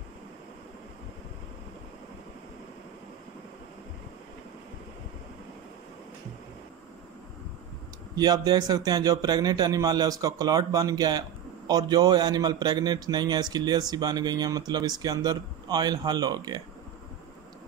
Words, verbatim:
ये आप देख सकते हैं जो प्रेग्नेंट एनिमल है उसका क्लॉट बन गया है, और जो एनिमल प्रेग्नेंट नहीं है इसकी लेयर सी बन गई है, मतलब इसके अंदर ऑयल हल हो गया।